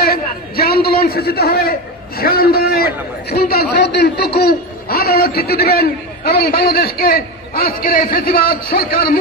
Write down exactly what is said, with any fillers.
যে আন্দোলন সূচিত হবে সে আন্দোলনে সুলতান সালাউদ্দিন টুকু আদালত দিতে দেবেন এবং বাংলাদেশকে আজকের এই ফেসিবাদ সরকার